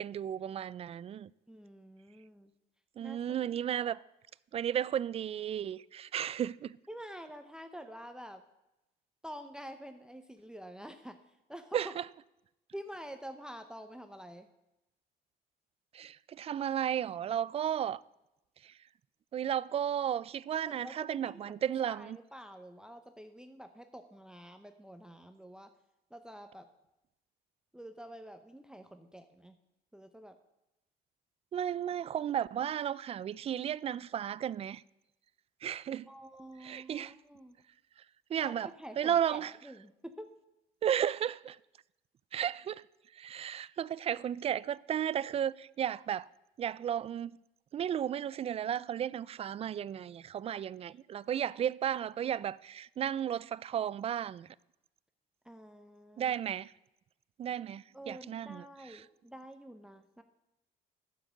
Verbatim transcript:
อ็นดูประมาณนั้น อืม อืม วันนี้มาแบบ วันนี้เป็นคนดี พี่มายแล้วถ้าเกิดว่าแบบ ตองกลายเป็นไอ้สีเหลืองอะ แล้ว พี่มายจะพาตองไปทำอะไร? ไปทำอะไรเหรอ? เราก็ เฮ้ย เราก็คิดว่านะ ถ้าเป็นแบบวันเต้นรำ หรือเปล่า หรือว่าเราจะไปวิ่งแบบให้ตกน้ำ แบบโหมน้ำ หรือว่าเราจะแบบ หรือจะไปแบบวิ่งไถขนแกะไหม? หรือจะแบบ ไม่ ๆ คงแบบว่าเราหาวิธีเรียกนางฟ้ากันไหม? อ๋อ อยาก อยากแบบ ไปไถเฮ้ย เราลอง ขนแกะนิดหนึ่ง เราไปไถขนแกะก็ได้ แต่คืออยากแบบ อยากลอง ไม่รู้ ไม่รู้ Cinderella เขาเรียกนางฟ้ามายังไงอะ เขามายังไง? เราก็อยากเรียกบ้าง เราก็อยากแบบนั่งรถฟักทองบ้างอะ อา ได้ไหม? ได้ไหม? เออ อยากนั่ไงด้ อะ ได้อยู่นะ